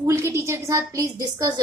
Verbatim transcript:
school के teacher के साथ प्लीज डिस्कस